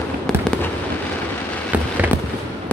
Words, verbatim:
(no speech)